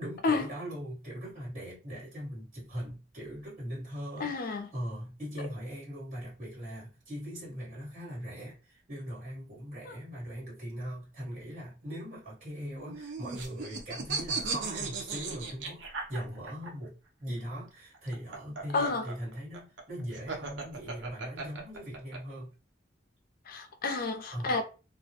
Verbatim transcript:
đục biển đó luôn, kiểu rất là đẹp để cho mình chụp hình, kiểu rất là nên thơ á. À, Ờ, y chang Hội An luôn, và đặc biệt là chi phí sinh hoạt ở đó khá là rẻ, view đồ ăn cũng rẻ và đồ ăn cực kỳ ngon. Thành nghĩ là nếu mà ở ca eo á, mọi người cảm thấy là khó ăn một xíu rồi Trung Quốc dầu mỡ hơn một gì đó, thì ở Phi Phi thì ờ, Thành thấy nó nó dễ hơn, nó nhẹ nhàng và nó giống với Việt Nam hơn. à, Ờ. à